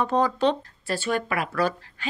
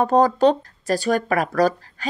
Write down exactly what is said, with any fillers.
ข้าวโพดปุ๊บจะช่วยปรับรสให้